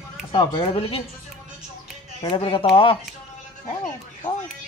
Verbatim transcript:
Kata, pengen beli ki? Pengen beli kata? Oh, oh.